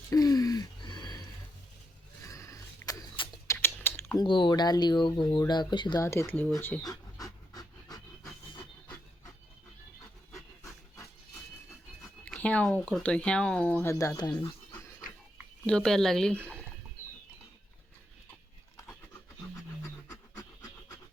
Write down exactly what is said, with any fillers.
गोड आली हो गोडा कशी दात येतली होचे ह्याव करतोय ह्याव ह्या दाताने झोप यायला लागली